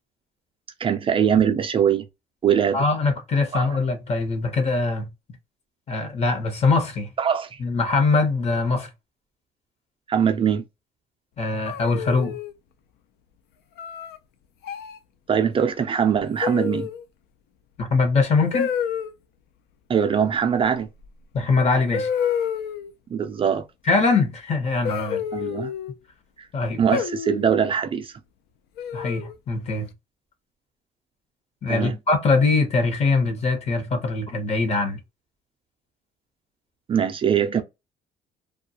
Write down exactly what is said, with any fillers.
كان في أيام البشوية ولادة. اه انا كنت لسه هنقول لك، طيب يبقى كده. آه لا بس مصري. محمد آه، مصري. محمد مين؟ آه او الفاروق. طيب أنت قلت محمد، محمد مين؟ محمد باشا ممكن. أيوة اللي هو محمد علي. محمد علي باشا. بالظبط. فعلا يا نهار أبيض. أيوة. طيب. مؤسس الدولة الحديثة. صحيح، ممتاز. تمام. الفترة دي تاريخيا بالذات هي الفترة اللي كانت بعيدة عني. ماشي، هي كم